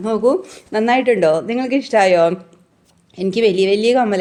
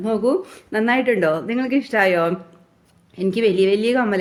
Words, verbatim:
നോക്കൂ, നന്നായിട്ടുണ്ടോ? നിങ്ങൾക്ക് ഇഷ്ടമായോ? എനിക്ക് വലിയ വലിയ കമ്മൽ